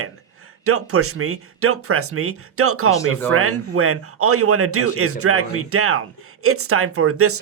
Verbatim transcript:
Don't push me, don't press me, don't call me friend when all you want to do is drag me down. It's time for this